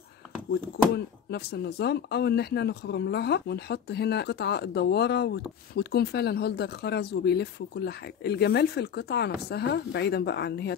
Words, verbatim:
وتكون نفس النظام، او ان احنا نخرم لها ونحط هنا قطعه الدواره وتكون فعلا هولدر خرز وبيلف وكل حاجه. الجمال في القطعه نفسها بعيدا بقى عن ان هي